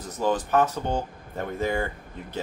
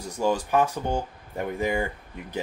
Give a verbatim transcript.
as low as possible. That way there you can get